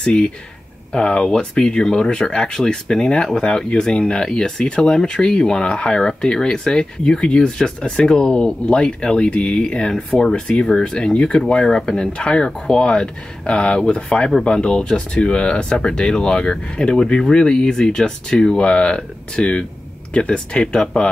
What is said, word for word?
see uh, what speed your motors are actually spinning at without using uh, E S C telemetry. You want a higher update rate, say. You could use just a single light L E D and four receivers, and you could wire up an entire quad uh, with a fiber bundle just to a, a separate data logger. And it would be really easy just to, uh, to get this taped up uh,